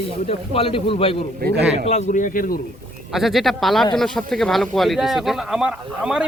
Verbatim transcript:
ওটা quality full ভাই গরু, ক্লাস গরু, একের গরু। আচ্ছা, যেটা পালার জন্য সবথেকে ভালো কোয়ালিটি সেটা আমার আমারই